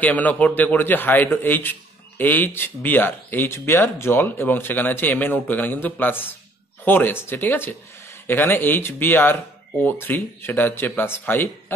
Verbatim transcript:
MnO four দিয়ে করেছি hydro H H BR H BR জল এবং সেখানে আছে এমএনও টু, এখানে কিন্তু প্লাস ফোর এসছে, ঠিক আছে। এখানে এইচ বিআর ও থ্রি সেটা হচ্ছে প্লাস ফাইভ।